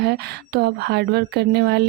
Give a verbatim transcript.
है। तो आप हार्ड वर्क करने वाले